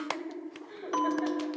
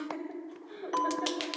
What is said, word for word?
(no speech)